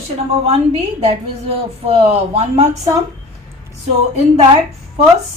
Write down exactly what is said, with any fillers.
Question number one B, that was uh, for one mark sum. So in that, first